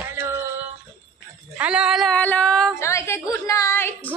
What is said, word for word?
Hello hello hello hello সবাইকে good night.